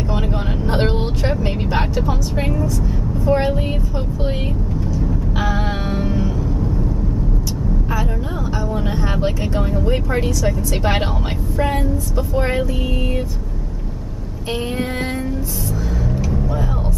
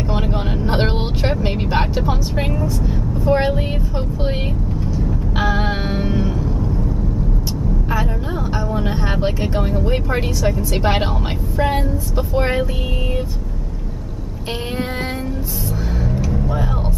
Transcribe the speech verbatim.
I want to go on another little trip, maybe back to Palm Springs before I leave, hopefully. Um, I don't know. I want to have like a going away party so I can say bye to all my friends before I leave. And what else?